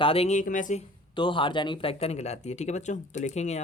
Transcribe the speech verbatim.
हटा देंगे एक में से तो हार जाने की प्रायिकता निकल आती है। ठीक है बच्चों, तो लिखेंगे यहाँ